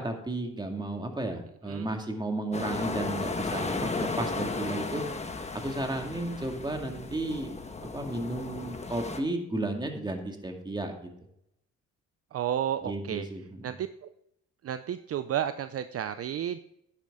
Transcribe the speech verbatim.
tapi nggak mau apa ya, eee, masih mau mengurangi dan nggak bisa lepas dari gula itu, aku saranin coba nanti apa, minum kopi gulanya diganti stevia gitu. Oh, Gitu oke. sih, mhm. Nanti nanti coba akan saya cari